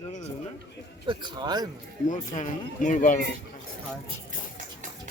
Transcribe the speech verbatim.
খায় মোর খায় না মোর বারো খায়